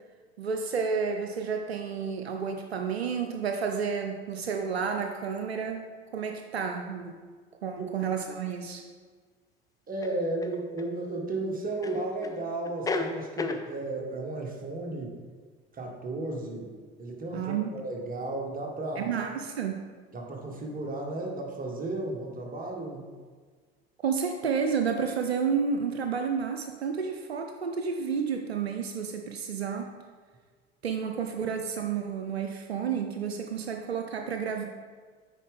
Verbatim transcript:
Você, você já tem algum equipamento? Vai fazer no celular, na câmera? Como é que tá com, com relação a isso? É, eu, eu, eu tenho um celular legal, assim, acho que é, é um iPhone quatorze. Ele tem uma câmera Ah, legal, dá é para massa. dá para configurar, né? Dá para fazer um bom trabalho. Com certeza, dá para fazer um, um trabalho massa, tanto de foto quanto de vídeo também, se você precisar. Tem uma configuração no, no iPhone que você consegue colocar para gravar.